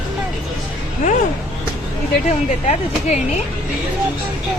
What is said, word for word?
इथे ठेवून देतात तुझी खेळणी.